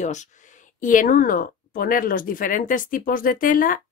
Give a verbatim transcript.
y en uno poner los diferentes tipos de tela